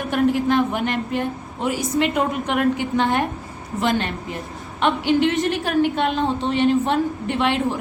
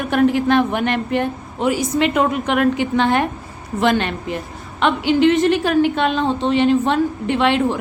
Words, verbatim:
Current कितना है one ampere और इसमें टोटल करंट कितना है वन एम्पियर। अब इंडिविजुअली करंट निकालना हो तो यानी वन डिवाइड हो